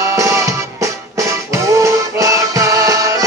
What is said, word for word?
(no speech)